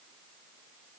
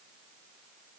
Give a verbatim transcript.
(no speech)